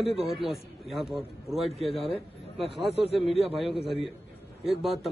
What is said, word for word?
भी बहुत यहाँ पर प्रोवाइड किए जा रहे हैं। मैं खास तौर से मीडिया भाइयों के जरिए एक बात